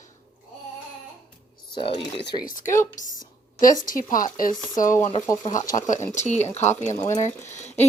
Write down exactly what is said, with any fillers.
So you do three scoops. This teapot is so wonderful for hot chocolate and tea and coffee in the winter.